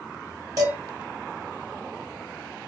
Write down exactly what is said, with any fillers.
(no speech)